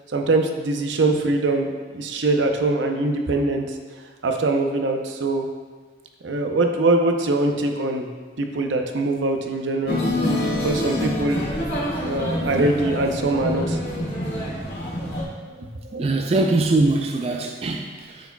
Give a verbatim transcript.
Sometimes decision freedom is shared at home and independence after moving out. So, uh, what, what what's your own take on people that move out in general? Because some people uh, are ready and some are not. Yeah, thank you so much for that.